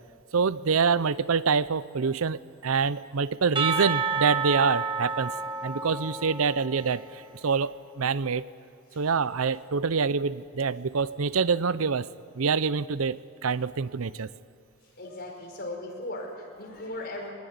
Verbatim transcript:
So there are multiple type of pollution and multiple reason that they are happens. And because you said that earlier that it's all man made, so yeah, I totally agree with that, because nature does not give us, we are giving to the kind of thing to nature. Exactly. So before, before ever